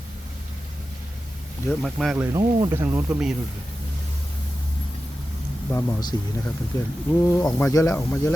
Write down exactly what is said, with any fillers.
เยอะมากๆเลยโน่นไปทางโน้นก็มีปลาหมอสีนะครับเพื่อนๆโอ้ออกมาเยอะแล้วออกมาเยอะ